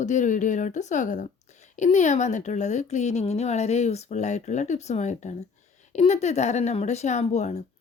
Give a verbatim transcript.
പുതിയൊരു വീഡിയോയിലോട്ട് സ്വാഗതം. ഇന്ന് ഞാൻ വന്നിട്ടുള്ളത് ക്ലീനിങ്ങിന് വളരെ യൂസ്ഫുൾ ആയിട്ടുള്ള ടിപ്സുമായിട്ടാണ്. ഇന്നത്തെ താരം നമ്മുടെ ഷാമ്പു ആണ്.